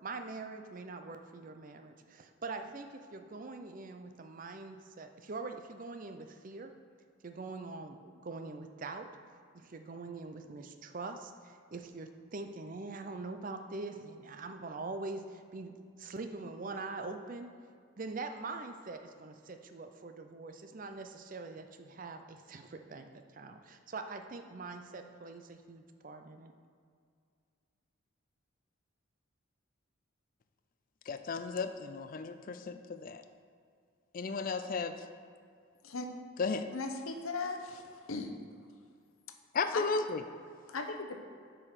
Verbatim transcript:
My marriage may not work for your marriage. But I think if you're going in with a mindset, if you're already, if you're going in with fear, if you're going on, going in with doubt, if you're going in with mistrust, if you're thinking, eh, I don't know about this, and I'm going to always be sleeping with one eye open, then that mindset is going to set you up for divorce. It's not necessarily that you have a separate bank account. So I I think mindset plays a huge part in it. Got thumbs up and one hundred percent for that. Anyone else have? Can, Go ahead. Can I speak to that? Absolutely. I, I think